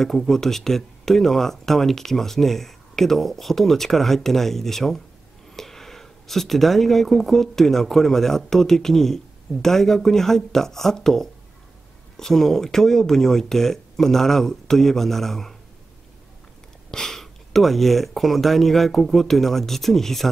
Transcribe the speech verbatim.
国語としてというのはたまに聞きますね。けどほとんど力入ってないでしょ。そして第二外国語というのはこれまで圧倒的に大学に入った後、その教養部において、まあ、習うといえば習う。とはいえこの第二外国語というのが実に悲惨